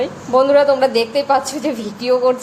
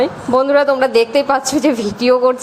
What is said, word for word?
বন্ধুরা তোমরা দেখতেই পাচ্ছ যে ভিডিও করছি।